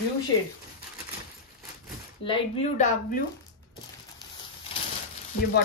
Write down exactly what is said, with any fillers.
blue shade, light blue, dark blue, ये